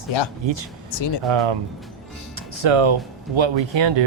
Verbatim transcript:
Yeah. Each. Seen it. Um, so what we can do